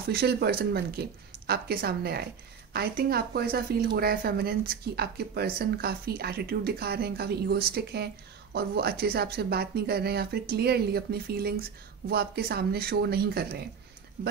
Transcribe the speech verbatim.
Official person बन के आपके सामने आए। आई थिंक आपको ऐसा फील हो रहा है फेमिनिन्स की आपके पर्सन काफ़ी एटीट्यूड दिखा रहे हैं, काफ़ी ईगोस्टिक हैं और वो अच्छे से आपसे बात नहीं कर रहे हैं या फिर क्लियरली अपनी फीलिंग्स वो आपके सामने शो नहीं कर रहे हैं।